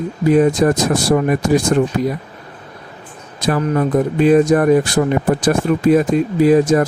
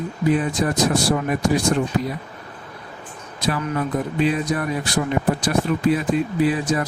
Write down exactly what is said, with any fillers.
બે હજાર છસો ને ત્રીસ રૂપિયા, જામનગર બે હજાર એકસો ને પચાસ રૂપિયાથી બે હજાર